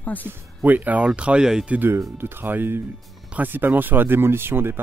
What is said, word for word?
principe. Oui, alors le travail a été de, de travailler principalement sur la démolition au départ.